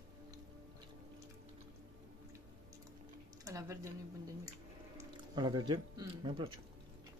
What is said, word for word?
Ăla verde nu-i bun de nimic. Ăla verde? Mm. Mi-mi place.